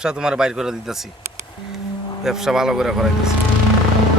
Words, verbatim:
ব্যবসা তোমার বাইর করে দিতেছি, ব্যবসা ভালো করে করাইতেছি।